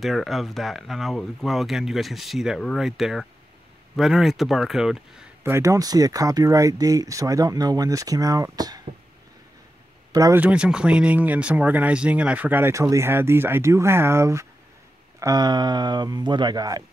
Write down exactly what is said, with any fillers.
there of that. And I will, well, again, you guys can see that right there, right underneath the barcode. But I don't see a copyright date, so I don't know when this came out. But I was doing some cleaning and some organizing, and I forgot I totally had these. I do have, um, what do I got?